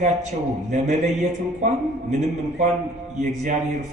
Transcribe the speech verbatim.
ያቸው ለመለየት እንኳን ምንም እንኳን የእግዚአብሔር